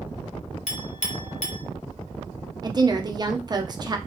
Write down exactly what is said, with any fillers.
At dinner, the young folks chat